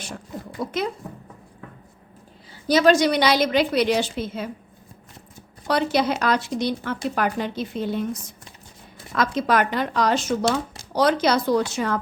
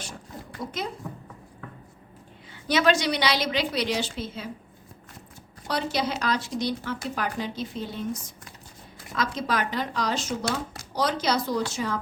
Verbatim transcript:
सकते हो। ओके, यहाँ पर जेमिनी लिब्रा एक्वेरियस भी है। और क्या है आज के दिन आपके पार्टनर की फीलिंग्स, आपके पार्टनर आज सुबह और क्या सोच रहे हैं आप